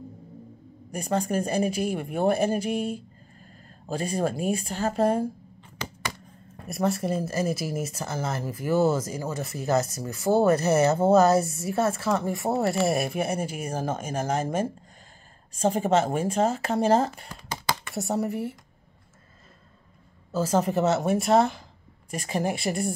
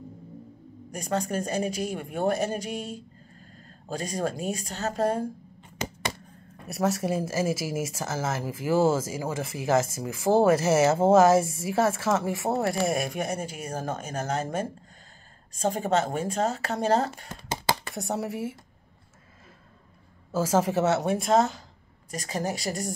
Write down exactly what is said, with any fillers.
this masculine's energy with your energy, or this is what needs to happen. This masculine energy needs to align with yours in order for you guys to move forward here. Otherwise, you guys can't move forward here if your energies are not in alignment. Something about winter coming up for some of you. Or something about winter. This connection. This is